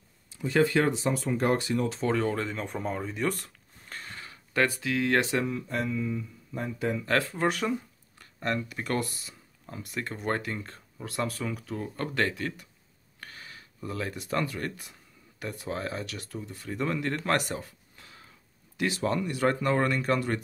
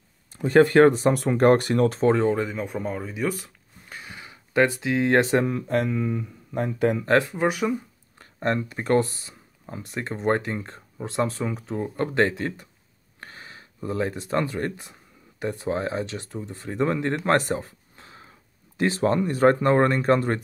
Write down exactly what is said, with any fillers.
We have here the Samsung Galaxy Note four you already know from our videos. That's the S M N nine ten F version, and because I'm sick of waiting for Samsung to update it to the latest Android, that's why I just took the freedom and did it myself. This one is right now running Android